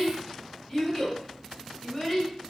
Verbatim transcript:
Here we go. You ready?